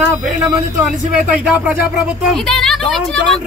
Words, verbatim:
వేల మందితో అణిసివేత ఇదా ప్రజాప్రభుత్వం?